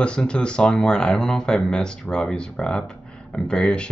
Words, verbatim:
Listen to the song more, and I don't know if I missed Robbie's rap. I'm very ashamed.